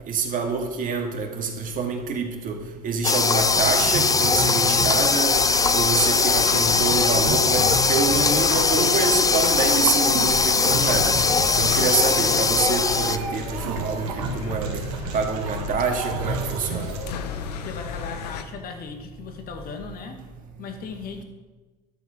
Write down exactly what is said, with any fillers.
esse valor que entra, que você transforma em cripto, existe alguma taxa que tem que ser retirada, ou você fica com todo o valor? Porque eu não conheço o top dez desse mundo de criptomoedas. Eu queria saber, para você converter, transformar algo em criptomoeda, paga alguma taxa, como é que funciona? Você vai pagar a taxa da rede que você está usando, né? Mas tem rede